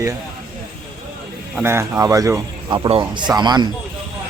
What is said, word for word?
અને આ બાજુ આપણો સામાન